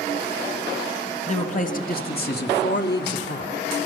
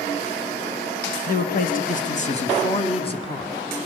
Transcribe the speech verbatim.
They were placed at distances of four leagues apart.